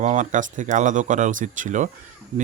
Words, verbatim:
বাবা মার কাছ থেকে আলাদা করা উচিত ছিল।